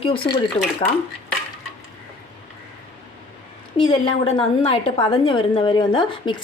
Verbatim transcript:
ക്യൂബ്സും കൂടി ഇട്ട് കൊടുക്കാം. ഇതെല്ലാം കൂടെ നന്നായിട്ട് പതഞ്ഞ് വരുന്നവരെ ഒന്ന് മിക്സ്